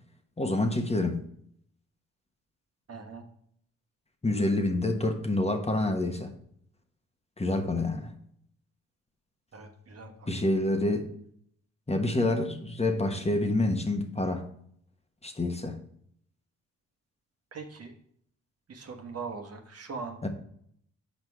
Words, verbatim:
O zaman çekilirim. Hı hı. yüz elli binde dört bin dolar para neredeyse. Güzel para yani. Evet, güzel Bir para. şeyleri ya bir şeylere başlayabilmen için bir para. Hiç değilse. Peki bir sorum daha olacak. Şu an Evet.